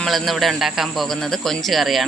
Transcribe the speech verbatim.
നമ്മളിന്നിവിടെ ഉണ്ടാക്കാൻ പോകുന്നത് കൊഞ്ച് കറിയാണ്.